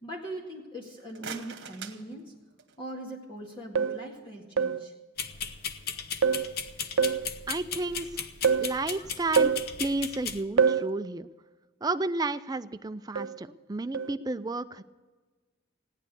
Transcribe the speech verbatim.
But do you think it's alone with convenience or is it also about lifestyle change? I think lifestyle plays a huge role here. Urban life has become faster. Many people work